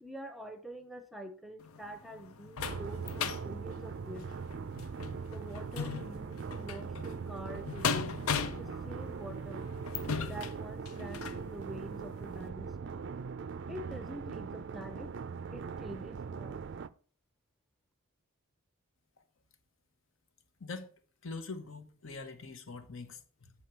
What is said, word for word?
We are altering a cycle that has used force for millions of years. The water we use to wash your car today is the same water that once ran through the veins of a dinosaur. It doesn't heat the planet, it changes form. That closed loop reality is what makes